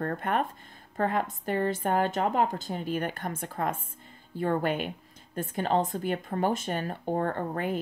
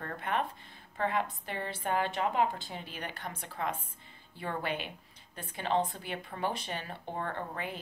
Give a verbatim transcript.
career path. Perhaps there's a job opportunity that comes across your way. This can also be a promotion or a raise.